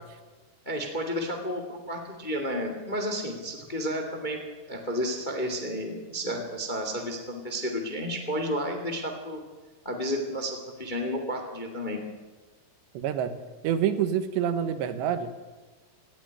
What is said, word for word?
É, a gente pode deixar para o quarto dia, né? Mas assim, se tu quiser também é, fazer essa, esse, essa, essa visita no terceiro dia, a gente pode ir lá e deixar pro, a visita da Santa Efigênia no quarto dia também. É verdade. Eu vi, inclusive, que lá na Liberdade